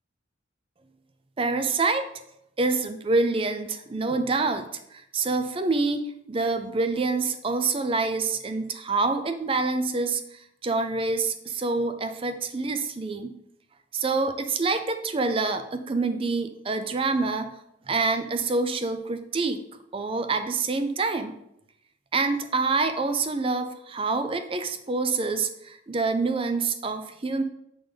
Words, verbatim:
Parasite is brilliant, no doubt. So for me, the brilliance also lies in how it balances genres so effortlessly. So it's like a thriller, a comedy, a drama, and a social critique all at the same time. And I also love how it exposes the nuance of human